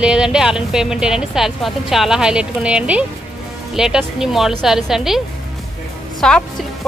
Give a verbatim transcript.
లేదండి online payment ఏనండి. శారీస్ మాత్రం చాలా హైలైట్గా ఉన్నాయండి. లేటెస్ట్ న్యూ మోడల్ శారీస్ అండి. Soft silk